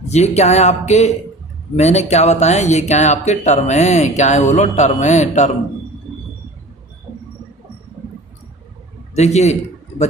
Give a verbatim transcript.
ये क्या है आपके, मैंने क्या बताया, ये क्या है आपके टर्म है, क्या है बोलो, टर्म है, टर्म। देखिए